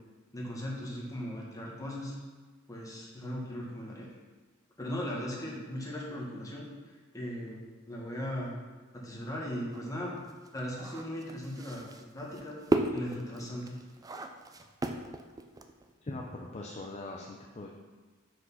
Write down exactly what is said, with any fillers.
de conceptos, así como el crear cosas, pues es algo que yo recomendaría. Pero no, la verdad es que muchas gracias por la recomendación. Eh, la voy a atesorar y pues nada, la verdad es que ha sido muy interesante la, la plática y la disfruté bastante. Sí, no, pero pues, de bastante provecho.